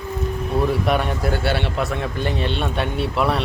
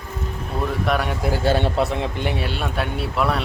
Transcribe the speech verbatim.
ஊருக்காரங்க தெருக்காரங்க பசங்க பிள்ளைங்க எல்லாம் தண்ணி பழம்